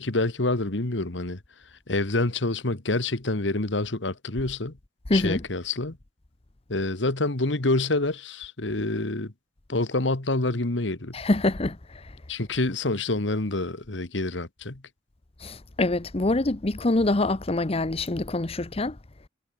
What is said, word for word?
ki belki vardır bilmiyorum hani evden çalışmak gerçekten verimi daha çok arttırıyorsa Hı şeye hı. kıyasla e, zaten bunu görseler e, balıklama atlarlar gibime geliyor. Çünkü sonuçta onların da e, geliri artacak. Evet, bu arada bir konu daha aklıma geldi şimdi konuşurken.